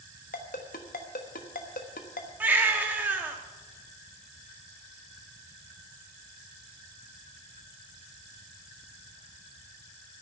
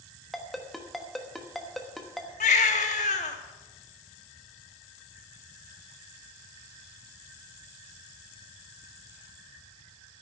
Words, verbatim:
(no speech)